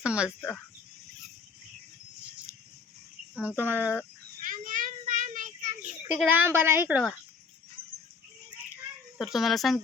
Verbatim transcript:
समजतं. मग तुम्हाला तिकडं आंबा नाही इकडं वा तर तुम्हाला सांग